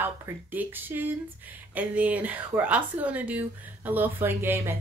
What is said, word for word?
out predictions, and then we're also going to do a little fun game at